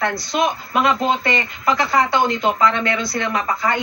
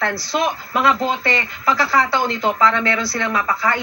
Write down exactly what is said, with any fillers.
tanso, mga bote, pagkakataon ito para meron silang mapakain